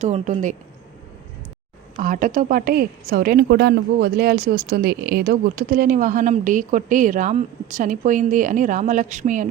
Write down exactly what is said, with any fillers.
ఉంటుంది. ఆటోతో పాటే శౌర్యని కూడా నువ్వు వదిలేయాల్సి వస్తుంది. ఏదో గుర్తు తెలియని వాహనం ఢీ కొట్టి రామ్ చనిపోయింది అని రామలక్ష్మి